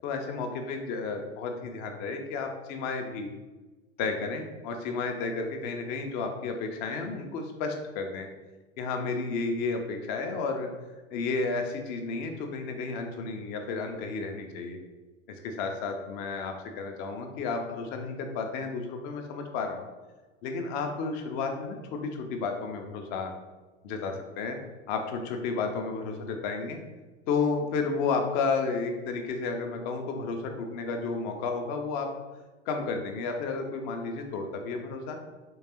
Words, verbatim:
तो ऐसे मौके पे ज अ, बहुत ही ध्यान रहे कि आप सीमाएँ भी तय करें और सीमाएँ तय करके कहीं न कहीं जो आपकी अपेक्षाएँ हैं, उनको स्पष्ट कर दें कि हाँ, मेरी ये, ये अपेक्षा है और ये ऐसी चीज़ नहीं है जो कहीं न कहीं अनसुनी या फिर अनकही रहनी चाहिए। इसके साथ-साथ मैं आपसे कहना चाहूँगा कि आप भरोसा नहीं कर पाते हैं दूसरों पे, मैं समझ पा रहा हूँ। लेकिन आप शुरुआत में ना छोटी-छोटी बातों में भरोसा जता सकते हैं। आप छोटी-छोटी बातों में भरोसा जताएँगे, तो फिर वो आपका एक तरीके से अगर मैं कहूँ तो भरोसा टूटने का जो मौका होगा वो आप कम कर देंगे या फिर अगर कोई मान लीजिए तोड़ता भी है भरोसा,